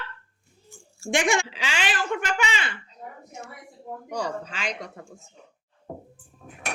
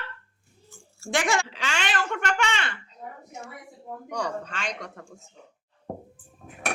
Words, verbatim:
দেখেন এই অঙ্কুর পাপা ও ভাই কথা বলছে।